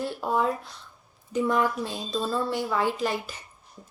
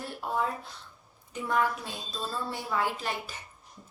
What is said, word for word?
और दिमाग में दोनों में वाइट लाइट